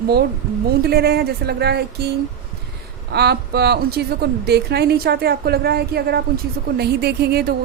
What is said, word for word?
मूंद ले रहे हैं, जैसे लग रहा है कि आप उन चीज़ों को देखना ही नहीं चाहते। आपको लग रहा है कि अगर आप उन चीज़ों को नहीं देखेंगे तो वो